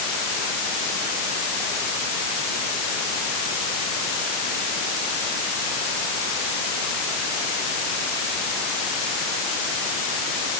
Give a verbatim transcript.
(no speech)